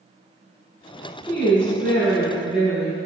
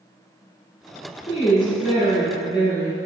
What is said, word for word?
He is very, very